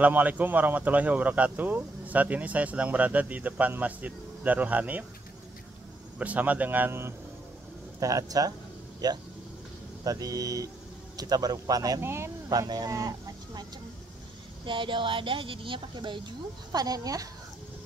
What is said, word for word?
Assalamualaikum warahmatullahi wabarakatuh. Saat ini saya sedang berada di depan Masjid Darul Hanif bersama dengan Teh Aca, ya. Tadi kita baru panen, panen, panen macam-macam. Gak ada wadah, jadinya pakai baju panennya.